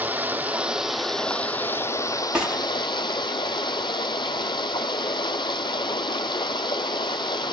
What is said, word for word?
(no speech)